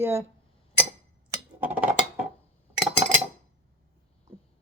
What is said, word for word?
Yeah.